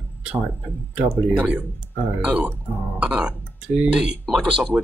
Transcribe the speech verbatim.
type W, w. O, O R D. D. Microsoft Word.